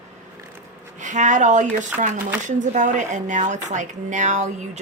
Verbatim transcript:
had all your strong emotions about it, and now it's like, now you just